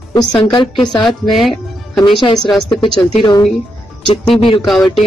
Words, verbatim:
उस संकल्प के साथ मैं हमेशा इस रास्ते पे चलती रहूंगी। जितनी भी रुकावटें